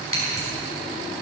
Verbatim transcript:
(no speech)